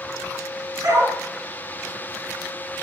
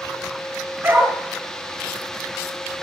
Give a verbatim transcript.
(no speech)